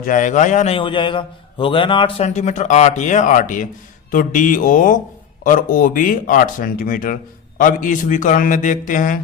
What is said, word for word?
जाएगा या नहीं हो जाएगा? हो गया ना आठ सेंटीमीटर, आठ ये आठ ये, तो डी ओ और ओ बी आठ सेंटीमीटर। अब इस विकर्ण में देखते हैं